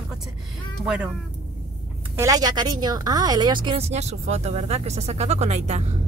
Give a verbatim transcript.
el coche. Bueno, Elaya, cariño. Ah, Elaya os quiere enseñar su foto, ¿verdad? Que se ha sacado con Aita.